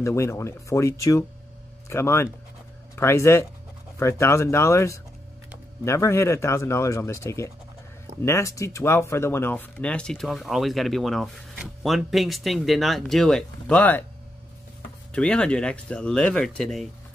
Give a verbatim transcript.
the win on it. forty-two. Come on. Prize it for a thousand dollars. Never hit a thousand dollars on this ticket. Nasty twelve for the one off. Nasty twelve, always got to be one off. One pink sting did not do it, but three hundred X delivered today.